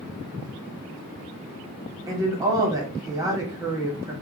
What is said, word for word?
And in all that chaotic hurry of preparation,